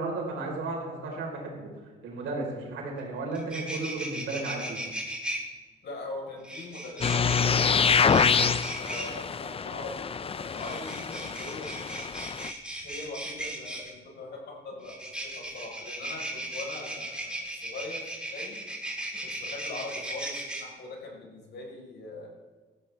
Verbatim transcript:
النهارده فانا عايز اروح الحصه عشان بحب المدرس مش الحاجه التانيه، ولا انت كان كله بالنسبه لك عادي؟ لا هو كان في مدرسين هي الوحيدة اللي كنت بحب أحضر حصتها الصراحة، لأن أنا كنت وأنا صغير في ابتدائي كنت بحب العربي خالص، النحو ده كان بالنسبة لي